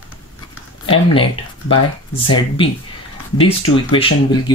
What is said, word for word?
M net by Z B. These two equations will give